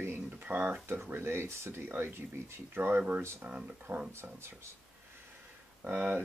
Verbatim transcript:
being the part that relates to the I G B T drivers and the current sensors. Uh,